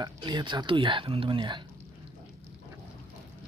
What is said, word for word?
Lihat satu ya teman-teman ya.